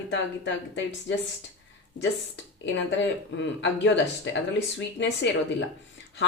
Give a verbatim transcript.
ಆಗಿತಾ ಆಗಿತಾ ಆಗಿತಾ it's just just ಏನಂದರೆ ಅಗ್ಯೋದಷ್ಟೇ, ಅದರಲ್ಲಿ ಸ್ವೀಟ್ನೆಸ್ಸೇ ಇರೋದಿಲ್ಲ.